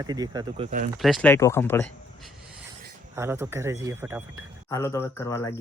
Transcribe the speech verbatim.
નથી દેખાતું કોઈ કારણ. ફ્લેશ લાઇટ ઓખમ પડે. હાલો તો ઘરે જઈએ ફટાફટ. હાલો તો હવે કરવા લાગી.